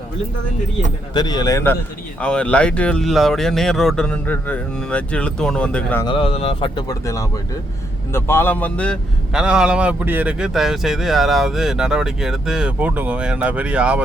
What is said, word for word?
தெரியல. ஏன்னா அவன் லைட்டு இல்லாதபடியா நேர் ரோட்டு நின்று நினைச்சு இழுத்து கொண்டு வந்துக்கிறாங்களோ அதனால கட்டுப்படுத்தலாம் போயிட்டு. இந்த பாலம் வந்து கனகாலமாக இப்படி இருக்குது. தயவு செய்து யாராவது நடவடிக்கை எடுத்து போட்டுங்க. ஏன்னா பெரிய ஆபத்து.